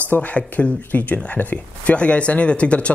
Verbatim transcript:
ستور حق كل ريجن احنا فيه. في واحد قاعد يسالني اذا تقدر